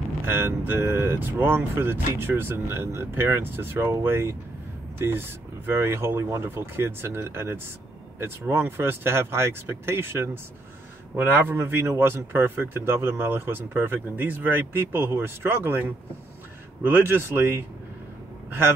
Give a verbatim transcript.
and uh, it's wrong for the teachers and, and the parents to throw away these very holy, wonderful kids, and and it's it's wrong for us to have high expectations when Avram Avinu wasn't perfect and David HaMelech wasn't perfect, and these very people who are struggling religiously have